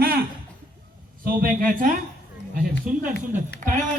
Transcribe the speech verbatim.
हा सौभाग्याचा आहे. सुंदर सुंदर टाळ्या